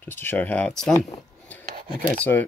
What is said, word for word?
just to show how it's done. Okay, so